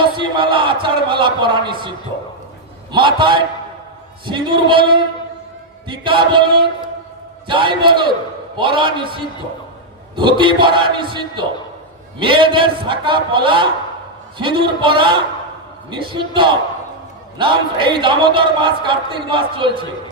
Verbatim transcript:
মালা আচার মালা পরা নিষিদ্ধ। মাথায় সিঁদুর বলুন, টিকা বলুন, যাই বলুন, পরা নিষিদ্ধ। ধুতি পরা নিষিদ্ধ। মেয়েদের শাখা পলা, সিঁদুর পরা নিষিদ্ধ। নাম এই দামোদর মাস, কার্তিক মাস চলছে।